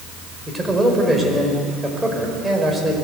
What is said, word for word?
We took a little provision in a cooker and our sleep